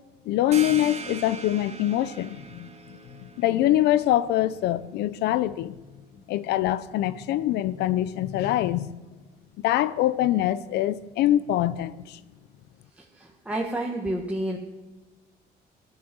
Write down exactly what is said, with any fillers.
Loneliness is a human emotion. The universe offers uh, neutrality. It allows connection when conditions arise. That openness is important. I find beauty in